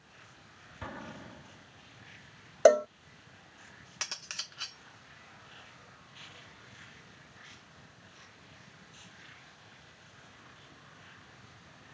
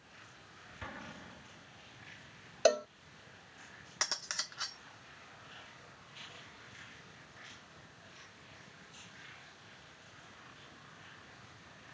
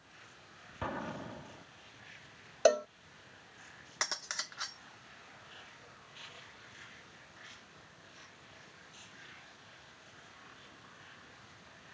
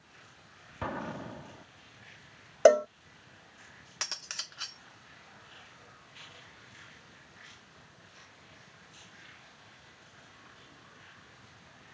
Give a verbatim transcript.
(no speech)